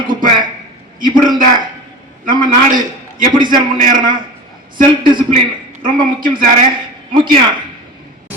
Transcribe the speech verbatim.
குப்பை இப்படி இருந்த நம்ம நாடு எப்படி சார் முன்னேறணும்? செல்ஃப் டிசிப்ளின் ரொம்ப முக்கியம் சார், முக்கியம்.